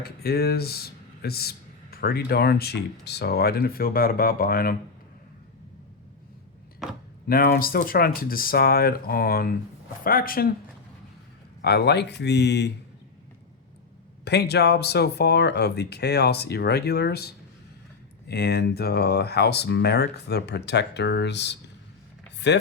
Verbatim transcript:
is it's pretty darn cheap, so I didn't feel bad about buying them. Now I'm still trying to decide on a faction. I like the paint job so far of the Chaos Irregulars and uh, House Merrick, the Protectors.